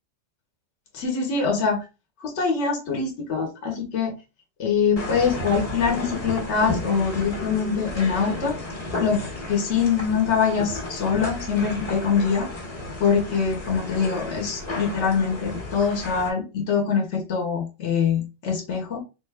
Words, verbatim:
Sí, sí, sí, o sea, justo hay guías turísticos, así que eh, puedes o alquilar bicicletas o directamente en auto. Lo que sí, nunca vayas solo, siempre que vaya con guía, porque como te digo, es literalmente todo sal y todo con efecto eh, espejo.